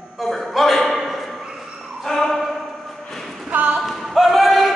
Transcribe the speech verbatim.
Over. Mommy! Tom! Call. Hi, Mommy!